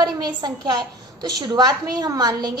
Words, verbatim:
में संख्या है तो शुरुआत में ही हम मान लेंगे